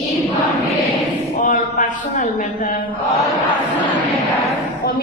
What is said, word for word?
in confidence all personal matters, all personal matters